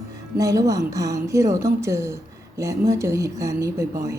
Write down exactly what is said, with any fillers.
ในระหว่างทางที่เราต้องเจอและเมื่อเจอเหตุการณ์นี้บ่อย